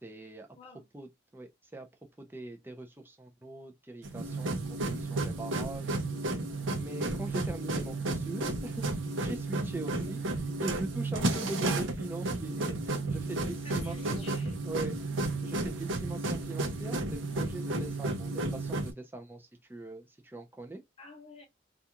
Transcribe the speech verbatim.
C'est à Waouh. propos, ouais, c'est à propos des, des ressources en eau, d'irrigation, de construction des barrages. Mais quand j'ai terminé mon cursus, j'ai switché aussi et je touche un peu de modèle financier. Je fais de l'estimation, ouais, je fais de l'estimation financière des projets de dessalement, des façons de dessalement si tu, euh, si tu en connais. Ah ouais.